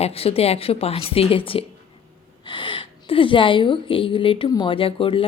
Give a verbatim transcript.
একশোতে একশো পাঁচ দিয়েছে। তো যাই হোক, এইগুলো একটু মজা করলাম।